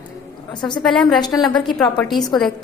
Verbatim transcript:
सबसे पहले हम रैशनल नंबर की प्रॉपर्टीज को देखते हैं।